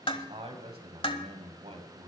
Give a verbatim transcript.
Har, vet du, det her er nummer one.